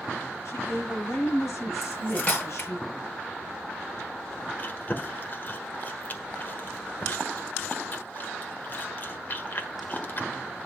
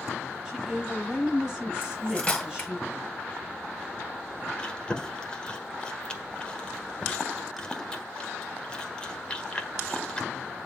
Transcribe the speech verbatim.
Overwhelming Smith.